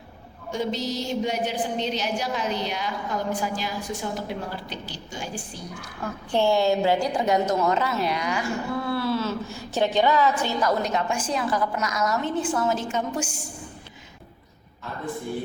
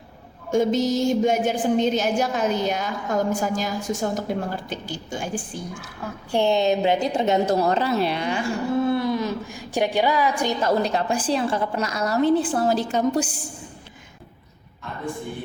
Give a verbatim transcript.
lebih belajar sendiri aja kali ya kalau misalnya susah untuk dimengerti gitu aja sih. Oke, berarti tergantung orang ya. Hmm. hmm, kira-kira cerita unik apa sih yang kakak pernah alami nih selama di kampus? Ada sih.